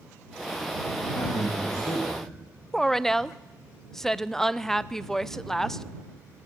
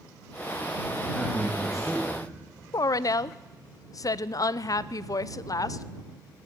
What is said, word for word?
Coronel, said an unhappy voice at last.